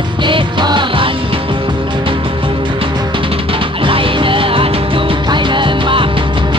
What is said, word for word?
Geht voran. Alleine hast du keine Macht.